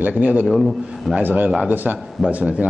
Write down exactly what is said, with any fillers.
لكن يقدر يقول له انا عايز اغير العدسه بعد سنتين